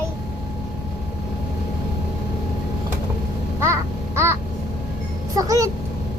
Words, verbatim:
Ah, ah. Sakit.